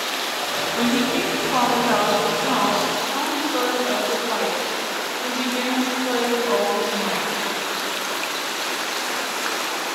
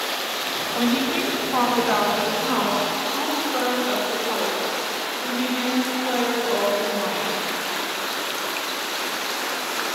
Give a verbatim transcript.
When he came to Father Dowdall's house, Tom started up the pipe and began to play the bowl of the mic.